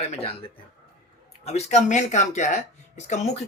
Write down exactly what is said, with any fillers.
में जान लेते हैं। अब इसका मेन काम क्या है, इसका मुख्य